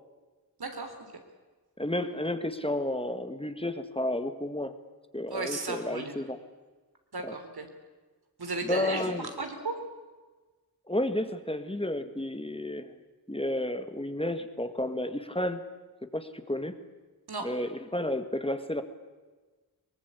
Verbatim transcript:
D'accord, ok. Et même, et même question budget, ça sera beaucoup moins. Parce que en Ouais, vrai, c'est ça, c'est la oui. haute saison. Ouais. D'accord, ok. Vous avez de la neige, vous, Ben, parfois, du coup? oui, il y a certaines villes euh, qui, qui, euh, où il neige, bon, comme euh, Ifrane, je sais pas si tu connais, Non. mais Ifrane a été classé